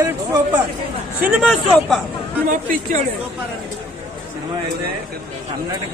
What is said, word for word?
super cinema super cinema పిచ్చోడు cinema అయితే